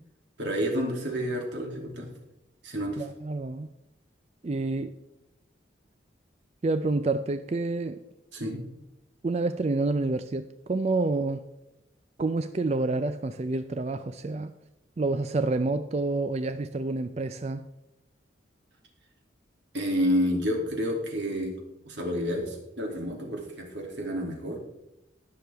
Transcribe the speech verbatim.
Pero ahí es donde se ve harta la dificultad. Se nota. Claro. Y iba a preguntarte que Sí. una vez terminando la universidad, ¿cómo, cómo es que lograrás conseguir trabajo? O sea, ¿lo vas a hacer remoto o ya has visto alguna empresa? Eh, yo creo que, o sea, lo ideal es el remoto porque afuera se gana mejor.